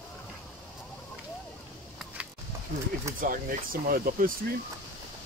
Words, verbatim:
Ich würde sagen, nächstes Mal Doppelstream.